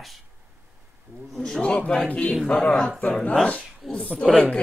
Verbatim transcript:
Жопа, характер наш, устойка.